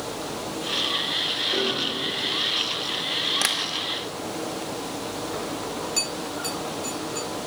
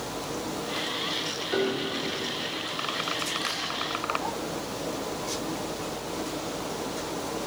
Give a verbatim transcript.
(no speech)